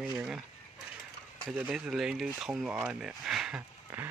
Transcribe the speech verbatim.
อย่างนั้นเขาจะได้แสดงดูทองหล่อเนี่ย